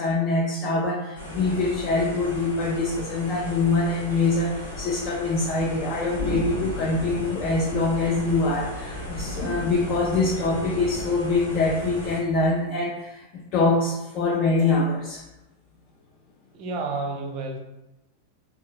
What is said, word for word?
Our next hour, we will share more deeper discussion the human and major system inside it. I am ready to continue as long as you are, S- uh, because this topic is so big that we can learn and talks for many hours. Yeah, you will.